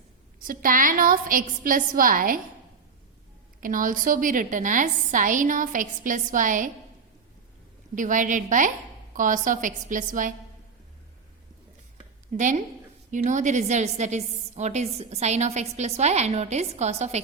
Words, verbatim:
So tan of x plus y can also be written as sin of x plus y divided by cos of x plus y. Then you know the results, that is what is sin of x plus y and what is cos of x